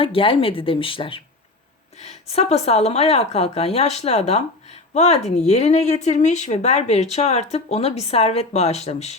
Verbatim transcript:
gelmedi demişler. Sapasağlam ayağa kalkan yaşlı adam vaadini yerine getirmiş ve berberi çağırtıp ona bir servet bağışlamış.